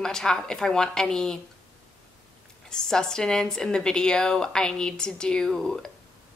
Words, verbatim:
my top. If I want any sustenance in the video, I need to do